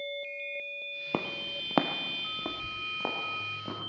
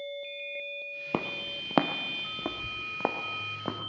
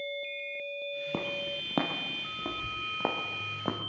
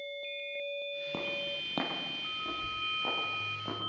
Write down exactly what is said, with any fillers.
(no speech)